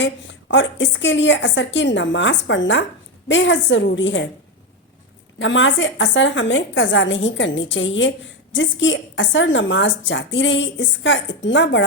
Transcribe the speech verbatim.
है और इसके लिए असर की नमाज पढ़ना बेहद ज़रूरी है। नमाज असर हमें कज़ा नहीं करनी चाहिए। जिसकी असर नमाज जाती रही, इसका इतना बड़ा